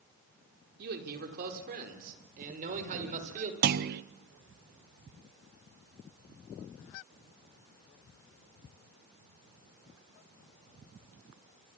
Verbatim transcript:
You and he were close friends, and knowing how you must feel...